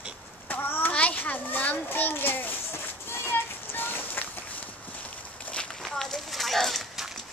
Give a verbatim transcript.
I have numb fingers. Oh, this is my